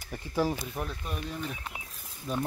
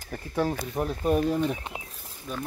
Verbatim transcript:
Aquí están los frijoles todavía, mira.